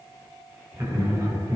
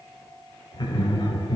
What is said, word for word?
(no speech)